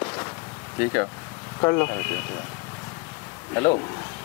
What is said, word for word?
ठीक है, कर लो। हेलो